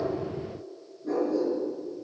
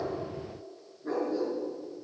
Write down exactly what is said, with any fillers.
(no speech)